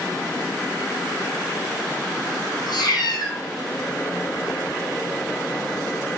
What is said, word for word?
(no speech)